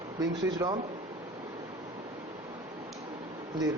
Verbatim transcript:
being switched on.